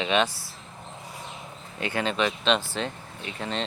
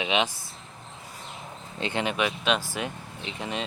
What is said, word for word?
গাছ এখানে কয়েকটা আছে, এখানে